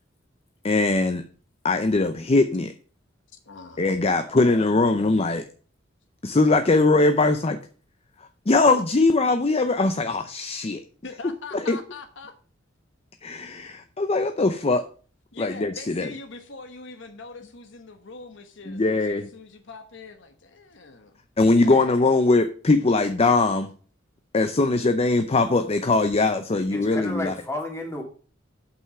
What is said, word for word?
and I ended up hitting it and got put in the room. And I'm like, as soon as I came to the room, everybody was like, yo, G-Rob, we ever? I was like, oh, shit. Like, I was like, what the fuck? Yeah, like, that shit. They see you before you even notice who's in the room and shit. Yeah. As soon as you pop in, like, damn. And when you go in the room with people like Dom, as soon as your name pop up, they call you out. So you it's really kind of like, like falling into